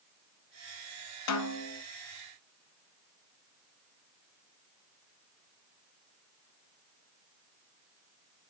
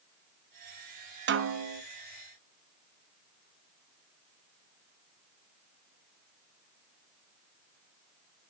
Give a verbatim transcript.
(no speech)